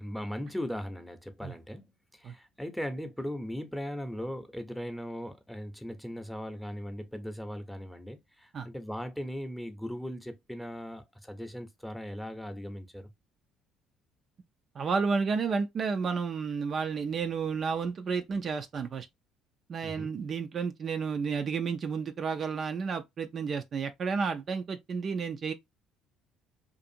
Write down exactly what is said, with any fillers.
మ మంచి ఉదాహరణండి అది హ్మ్. చెప్పాలంటే. ఓకే. అయితే అండి ఇప్పుడు మీ ప్రయాణంలో ఎదురైన ఆహ్, చిన్న చిన్న సవాలు కానివ్వండి, పెద్ద సవాలు కానివ్వండి, ఆ! అంటే వాటిని మీ గురువులు చెప్పిన సజెషన్స్ ద్వారా ఎలాగా అధిగమించారు? సవాలు అనగానే వెంటనే మనం వాళ్ళని నేను నా వంతు ప్రయత్నం చేస్తాను ఫస్ట్. హుహు. నేను దీంట్లో నుంచి నేను ది అధిగమించి ముందుకు రాగలనా అని నా ప్రయత్నం చేస్తాను. ఎక్కడైనా అడ్డంకొచ్చింది నేను చేయ